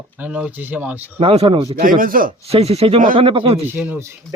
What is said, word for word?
ନଉଛି ସେ ମାଂସ ମାଂସ ନଉଛି, ଠିକ ଅଛି। ସେଇ ସେଇ ଯୋଉ ମଟନ ପକଉଛି